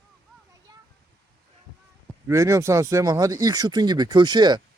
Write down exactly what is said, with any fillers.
Güveniyorum sana Süleyman. Hadi ilk şutun gibi köşeye.